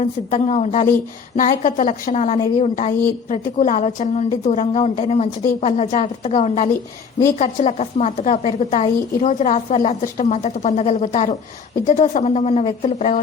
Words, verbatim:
సిద్ధంగా ఉండాలి. నాయకత్వ లక్షణాలు అనేవి ఉంటాయి. ప్రతికూల ఆలోచనల నుండి దూరంగా ఉంటేనే మంచిది. పనులు జాగ్రత్తగా ఉండాలి. మీ ఖర్చులు అకస్మాత్తుగా పెరుగుతాయి. ఈ రోజు రాశి వల్ల అదృష్టం మద్దతు పొందగలుగుతారు. విద్యతో సంబంధం ఉన్న వ్యక్తులు